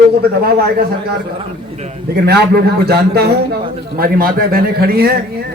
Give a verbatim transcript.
लोगों पे दबाव आएगा सरकार का, लेकिन मैं आप लोगों को जानता हूँ, हमारी माताएं बहनें खड़ी हैं।